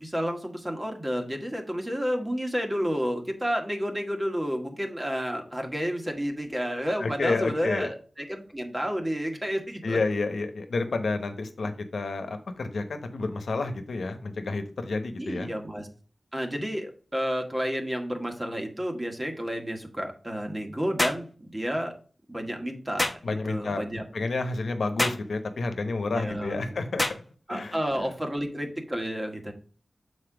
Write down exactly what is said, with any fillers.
Bisa langsung pesan order. Jadi saya tulis, eee, hubungi saya dulu, kita nego-nego dulu, mungkin, eee, harganya bisa di ini kan, eee, Oke padahal sebenarnya oke. saya kan pengen tahu nih kayak Iya gimana. iya iya iya, daripada nanti setelah kita, apa, kerjakan tapi bermasalah gitu ya, mencegah itu terjadi gitu ya? Iya, Mas. Eee, jadi, eee, klien yang bermasalah itu biasanya klien yang suka, eee, nego dan dia banyak minta Banyak gitu, minta, banyak pengennya hasilnya bagus gitu ya, tapi harganya murah gitu ya. iya. Heeh, overly kritik kali ya kita.